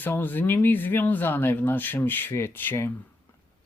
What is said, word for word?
są z nimi związane w naszym świecie.